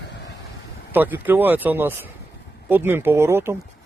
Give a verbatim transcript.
Так, відкривається у нас одним поворотом.